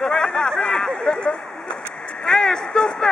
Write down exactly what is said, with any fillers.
Right in the tree. Hey, stupid!